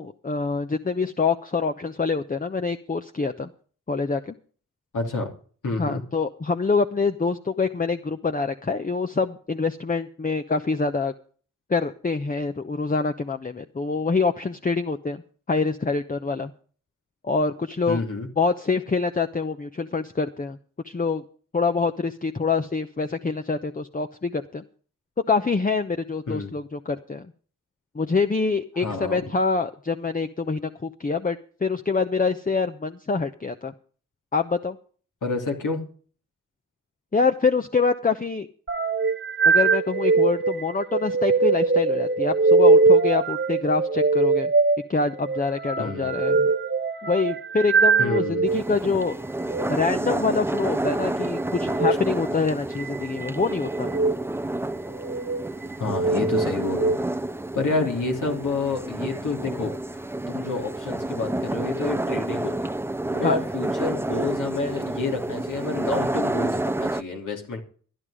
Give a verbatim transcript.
अ, जितने भी स्टॉक्स और ऑप्शंस वाले होते हैं ना, मैंने एक कोर्स किया था कॉलेज आके। अच्छा। हम्म हाँ, हम्म। तो हम लोग अपने दोस्तों का एक मैंने एक ग्रुप बना रखा है, वो सब इन्वेस्टमेंट में काफी ज्यादा करते हैं रो, रोजाना के मामले में। तो वो वही ऑप्शंस ट्रेडिंग होते हैं, हाई रिस्क हाई रिटर्न वाला। और कुछ लोग हम्म हम्म। बहुत सेफ खेलना चाहते हैं, वो म्यूचुअल फंड्स करते हैं। कुछ लोग थोड़ा बहुत रिस्की थोड़ा सेफ वैसा खेलना चाहते हैं, तो स्टॉक्स भी करते हैं। तो काफी हैं मेरे जो दोस्त हम्म। लोग जो करते हैं। मुझे भी एक समय हाँ। था जब मैंने एक दो महीना खूब किया, बट फिर उसके बाद मेरा इससे यार मन सा हट गया था। आप बताओ। पर ऐसा क्यों? यार फिर उसके बाद काफी, अगर मैं कहूँ एक वर्ड, तो मोनोटोनस टाइप की लाइफस्टाइल हो जाती है। आप सुबह उठोगे, आप उठते ग्राफ्स चेक करोगे कि क्या अप जा रहा है क्या डाउन जा रहा है। वही फिर एकदम वो जिंदगी का जो रैंडम वाला फ्लो होता है ना, कि कुछ हैपनिंग होता रहना चाहिए जिंदगी में, वो नहीं होता। हाँ, ये तो सही बोल रहे हो। पर यार ये सब अ, ये तो देखो, तुम जो ऑप्शंस की बात कर रहे हो ये तो एक ट्रेडिंग होगी। तो हाँ। यार फ्यूचर गोल्स हमें ये रखना चाहिए, हमें लॉन्ग टर्म गोल्स रखना चाहिए इन्वेस्टमेंट